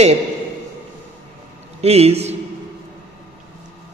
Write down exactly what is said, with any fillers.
step is